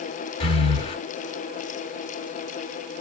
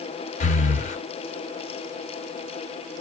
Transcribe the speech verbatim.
(no speech)